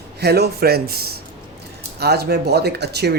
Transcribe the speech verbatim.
hello friends, आज मैं बहुत एक अच्छे